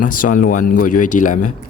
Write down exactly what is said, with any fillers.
နော်စွန်လွန်ကိုရွေးကြည့်လိုက်မယ်